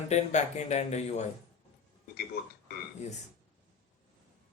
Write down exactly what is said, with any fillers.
front end, back end, and U I. Okay, both. Mm. Yes.